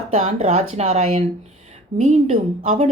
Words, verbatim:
பார்த்தான் ராஜ்நாராயண். மீண்டும் அவன்